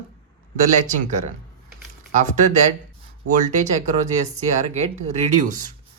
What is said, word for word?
the latching current. After that, voltage across the S C R get reduced.